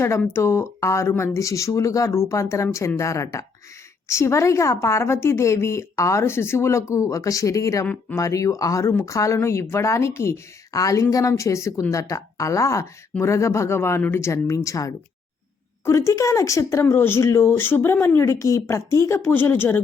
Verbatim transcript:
చడంతో ఆరు మంది శిశువులుగా రూపాంతరం చెందారట. చివరిగా పార్వతీదేవి ఆరు శిశువులకు ఒక శరీరం మరియు ఆరు ముఖాలను ఇవ్వడానికి ఆలింగనం చేసుకుందట. అలా మురగ భగవానుడు జన్మించాడు. కృతికా నక్షత్రం రోజుల్లో సుబ్రహ్మణ్యుడికి ప్రత్యేక పూజలు జరుగు